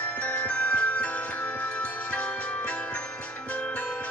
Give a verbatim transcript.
(no speech)